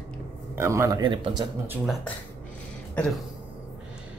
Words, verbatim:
Mana kayak dipencet menculat. Aduh.